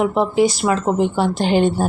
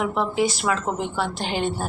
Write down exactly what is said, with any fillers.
ಸ್ವಲ್ಪ ಪೇಸ್ಟ್ ಮಾಡ್ಕೋಬೇಕು ಅಂತ ಹೇಳಿದ್ನಲ್ಲ,